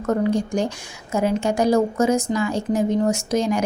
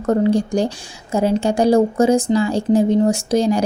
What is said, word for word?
करून घेतले, कारण की आता लवकरच ना एक नवीन वस्तू येणार आहे